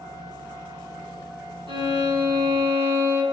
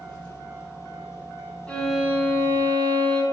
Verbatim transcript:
(no speech)